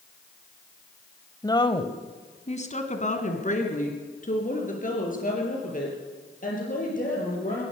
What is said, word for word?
No. He stuck about him bravely till one of the fellows got enough of it, and lay dead on the ground.